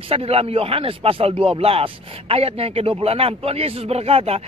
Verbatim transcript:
Di dalam Yohanes pasal dua belas ayatnya yang ke dua puluh enam, Tuhan Yesus berkata,